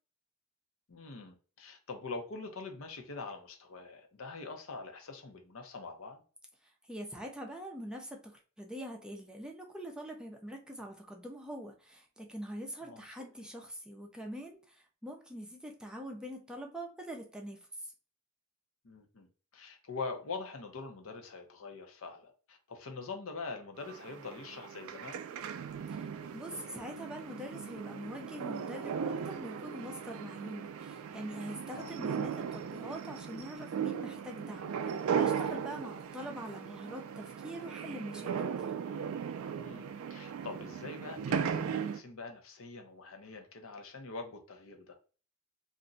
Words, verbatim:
إمم. طب ولو كل طالب ماشي كده على مستواه، ده هيأثّر على إحساسهم بالمنافسة مع بعض؟ هي ساعتها بقى المنافسة التقليدية هتقل لأن كل طالب هيبقى مركز على تقدمه هو، لكن هيظهر آه. تحدي شخصي وكمان ممكن يزيد التعاون بين الطلبة بدل التنافس. اهم. هو واضح إن دور المدرس هيتغيّر فعلًا. طب في النظام ده بقى المدرس هيفضل يشرح زي زمان؟ بص ساعتها بقى المدرس هيبقى موجه ومدرب أكتر ما يكون مصدر معلومة، يعني هيستخدم بيانات التطبيقات عشان يعرف مين محتاج دعم ويشتغل بقى مع الطلبة على مهارات تفكير وحل المشاكل. إمم. طب إزاي بقى نجهّز المدرسين بقى نفسيًا ومهنيًا كده علشان يواجهوا التغيير ده؟